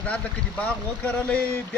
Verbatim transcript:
Dadla ka di ba? Huwag ka ralay.